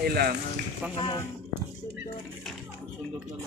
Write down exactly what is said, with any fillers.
Kailangan pang ano? Sundot na lang.